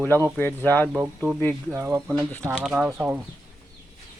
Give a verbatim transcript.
Kulang o pwede sa bawag tubig. Awa po ng Diyos, nakakaraos ako.